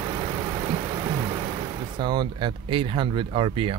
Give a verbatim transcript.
the sound at eight hundred R P M.